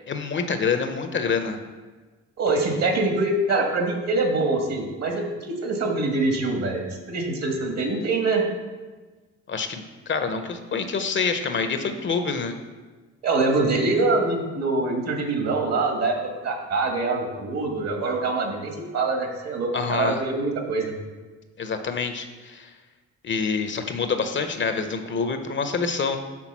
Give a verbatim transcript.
É muita grana, é muita grana. Pô, esse técnico, cara, pra mim ele é bom, assim, mas que seleção que ele dirigiu, velho? Experiência de seleção dele não tem, né? Acho que, cara, não que eu, que eu sei, acho que a maioria foi clubes, né? É, eu lembro dele no, no Inter de Milão, lá, na época do Kaká, ganhava tudo, agora o Real Madrid nem se fala, né? Você é louco, o cara Aham, ganhou muita coisa. exatamente. E só que muda bastante, né? Às vezes de um clube para uma seleção.